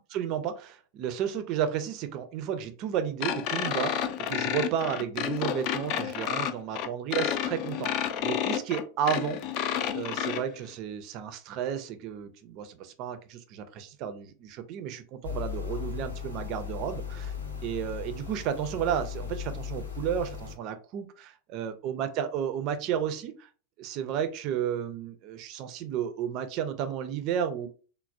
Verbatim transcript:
Absolument pas. La seule chose que j'apprécie, c'est quand une fois que j'ai tout validé, que tout me va et que je repars avec des nouveaux vêtements, que je les range dans ma penderie, là, je suis très content. Mais tout ce qui est avant, heu, c'est vrai que c'est c'est un stress et que que bon, c'est pas c'est pas quelque chose que j'apprécie de faire du du shopping, mais je suis content, voilà, de renouveler un petit peu ma garde-robe et heu et du coup, je fais attention, voilà, c'est en fait, je fais attention aux couleurs, je fais attention à la coupe, heu, aux mater aux aux matières aussi. C'est vrai que, hem, je suis sensible aux aux matières, notamment l'hiver où